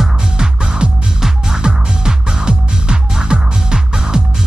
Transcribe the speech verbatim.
(no speech)